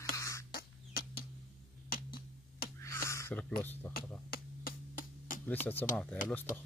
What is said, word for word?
تصير لك الوسطة خلاص. لسه سمعت يا الوسطة.